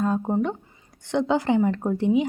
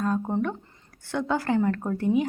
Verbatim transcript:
ಹಾಕ್ಕೊಂಡು ಸ್ವಲ್ಪ ಫ್ರೈ ಮಾಡ್ಕೊಳ್ತೀನಿ.